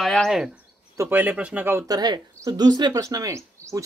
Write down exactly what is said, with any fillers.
आया है। तो पहले प्रश्न का उत्तर है। तो दूसरे प्रश्न में